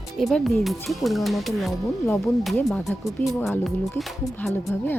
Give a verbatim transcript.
এবার দিয়ে দিচ্ছি পরিমাণ মতো লবণ লবণ দিয়ে বাঁধাকপি এবং আলুগুলোকে খুব ভালোভাবে